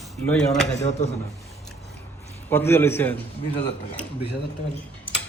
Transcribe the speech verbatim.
লই আমরা খাইতে পারতেছ না। কত দিয়ে লইছেন? বিশ হাজার টাকা। বিশ হাজার টাকা